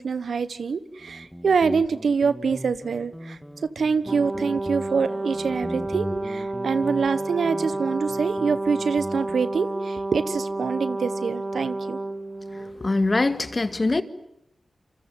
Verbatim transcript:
hygiene, your identity, your peace as well. So thank you, thank you for each and everything. And one last thing I just want to say, your future is not waiting, it's responding this year. Thank you. All right, catch you next.